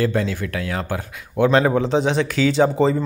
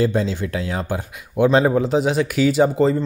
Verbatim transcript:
ये बेनिफिट है यहाँ पर। और मैंने बोला था जैसे खींच, अब कोई भी